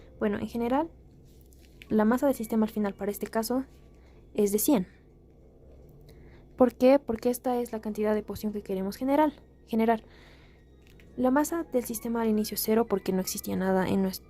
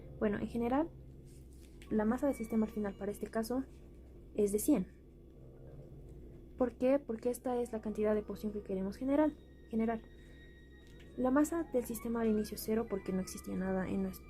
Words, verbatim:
Bueno, en general, la masa del sistema al final para este caso es de cien. ¿Por qué? Porque esta es la cantidad de posición que queremos generar. generar. La masa del sistema al inicio es cero porque no existía nada en nuestro,